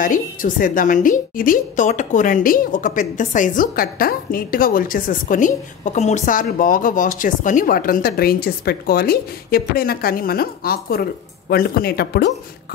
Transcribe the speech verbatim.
చూసేద్దామండి. ఇది తోటకూర అండి. ఒక పెద్ద సైజు కట్ట నీట్గా ఒలిచేసేసుకొని ఒక మూడు సార్లు బాగా వాష్ చేసుకొని వాటర్ అంతా డ్రైన్ చేసి పెట్టుకోవాలి. ఎప్పుడైనా కానీ మనం ఆకుకూరలు వండుకునేటప్పుడు